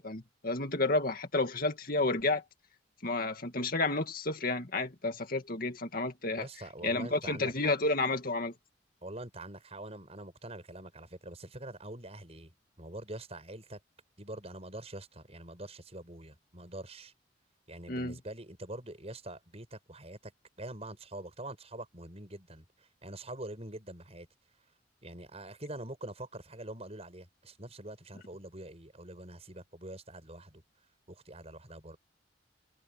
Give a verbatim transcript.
تانية، لازم انت تجربها حتى لو فشلت فيها ورجعت. فما فانت مش راجع من نقطة الصفر يعني، عادي انت سافرت وجيت فانت عملت. يا اسطى يعني لما والله تقعد انت في عندك انترفيو حق. هتقول انا عملت وعملت. والله انت عندك حق، وانا انا مقتنع بكلامك على فكره. بس الفكره اقول لاهلي ايه؟ ما هو برضه يا اسطى عيلتك دي برضه انا ما اقدرش يا اسطى، يعني ما اقدرش اسيب ابويا، ما اقدرش. يعني امم. بالنسبه لي انت برضه يا اسطى بيتك وحياتك بعيدا بقى عن صحابك، طبعا صحابك مهمين جدا، يعني اصحابي قريبين جدا من حياتي. يعني اكيد انا ممكن افكر في حاجه اللي هم قالوا لي عليها، بس في نفس الوقت مش عارف اقول لابويا ايه، اقول له انا هسيبك وابويا يا اسطى قاعد لوحده، واختي قاعده لوحدها بره.